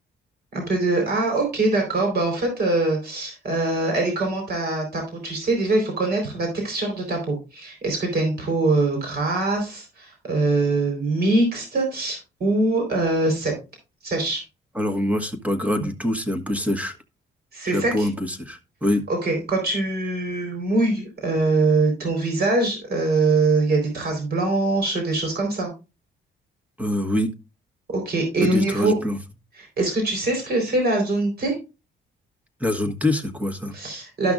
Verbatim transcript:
Un peu de ah OK, d'accord. Bah, en fait, heu heu, elle est comment ta ta peau? Tu sais, déjà, il faut connaître la texture de ta peau. Est-ce que tu as une peau, heu, grasse, heu, mixte ou heu, sec sèche? Alors moi, c'est pas gras du tout, c'est un peu sèche. C'est J'ai la peau un sec? peu sèche. Oui. OK. Quand tu mouilles, heu, ton visage, heu, il y a des traces blanches, des choses comme ça? Heu, oui, OK il y a et au des taches niveau blanches. est-ce que tu sais ce que c'est la zone T? La zone T, c'est quoi ça? La